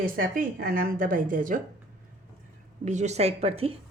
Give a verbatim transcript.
Press આપી અને આમ દબાઈ દેજો. બીજું સાઈડ પરથી